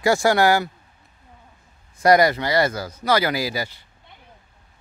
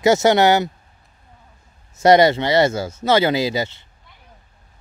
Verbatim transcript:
Köszönöm. Szeresd meg, ez az. Nagyon édes.